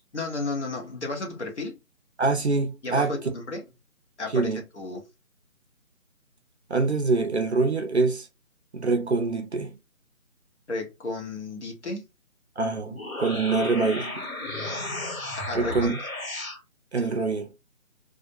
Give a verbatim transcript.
No, no, no, no, no. Te vas a tu perfil Ah, sí. y abajo Ah, de tu que nombre aparece tiene. tu... Antes de el Roger es recóndite. Recondite. Ajá, con R mayúscula. Ajá, Recon recon... el Roger.